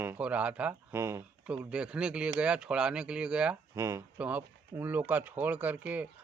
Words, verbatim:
हो रहा था, तो देखने के लिए गया, छुड़ाने के लिए गया, तो वहाँ उन लोग का छोड़ करके